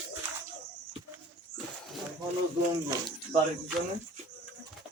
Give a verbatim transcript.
এখনো জঙ্গল বাড়ির পিছনে